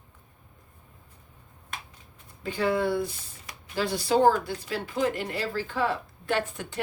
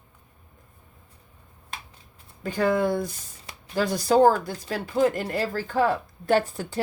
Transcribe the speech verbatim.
Because there's a sword that's been put in every cup. That's the